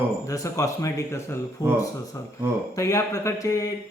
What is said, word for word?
जसं कॉस्मेटिक असेल, फूड्स असेल, तर या प्रकारचे